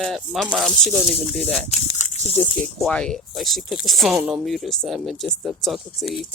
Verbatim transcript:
My mom, she don't even do that. She just get quiet. Like she put the phone on mute or something and just stop talking to you.